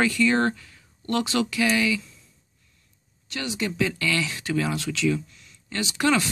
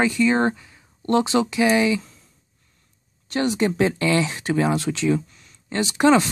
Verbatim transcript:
right here looks okay. Just a bit eh, to be honest with you. It's kind of